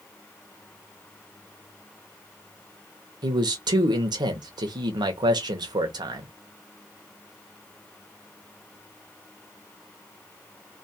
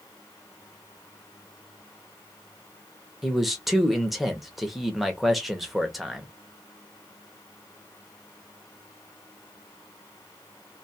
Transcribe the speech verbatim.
He was too intent to heed my questions for a time.